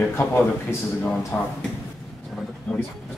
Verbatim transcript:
A couple other pieces that go on top.